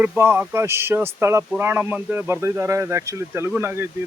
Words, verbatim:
ಆಕಾಶ ಸ್ಥಳ ಪುರಾಣಂ ಅಂತೇಳಿ ಬರ್ದಿದ್ದಾರೆ. ಇದು ಆ್ಯಕ್ಚುಲಿ ತೆಲುಗುನಾಗೈತಿ.